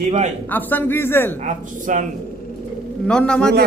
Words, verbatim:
জি ভাই আফসান গ্রিজেল আফসান নন নামাজি